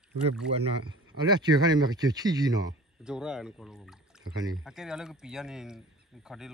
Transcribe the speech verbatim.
왜 뭐하나? 알아 지금 하는 거 지금 치지노. 저라 하는 거로. 아니. 아까 내가 그 비야는 가리